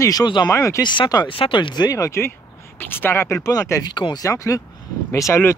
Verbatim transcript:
des choses de même, ok, sans te, sans te le dire, ok, puis tu t'en rappelles pas dans ta vie consciente, là, mais ça a